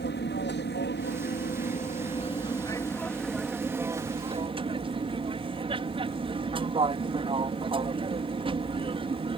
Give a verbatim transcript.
(no speech)